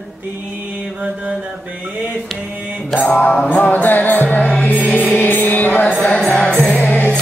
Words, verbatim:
वदन बेसे दामोदर वदन